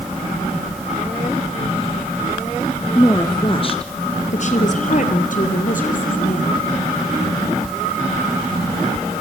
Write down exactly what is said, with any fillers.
Nora flushed, but she was heartened to her mistress's name.